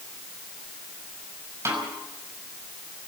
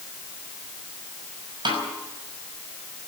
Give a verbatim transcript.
(no speech)